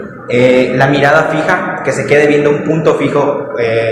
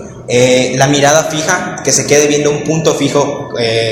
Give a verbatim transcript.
Eh, la mirada fija, que se quede viendo un punto fijo eh,